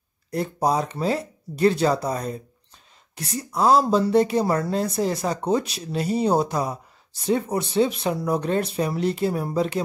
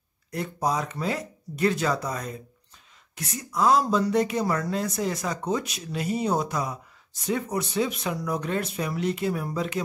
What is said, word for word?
एक पार्क में गिर जाता है। किसी आम बंदे के मरने से ऐसा कुछ नहीं होता, सिर्फ और सिर्फ सर्नोग्रेट्स फैमिली के मेंबर के